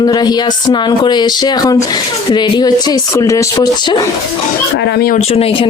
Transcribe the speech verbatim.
বন্ধুরা হিয়া স্নান করে এসে এখন রেডি হচ্ছে, স্কুল ড্রেস পরছে, আর আমি ওর জন্য এখানে